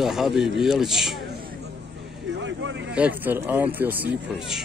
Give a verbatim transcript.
Habib Jelić, Hektor Ante Josipović.